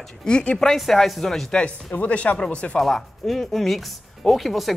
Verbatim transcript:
E, e para encerrar esse zona de teste, eu vou deixar para você falar um, um mix, ou que você